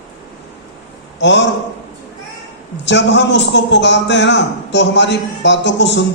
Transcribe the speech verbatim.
और जब हम उसको पुकारते हैं ना तो हमारी बातों को सुनते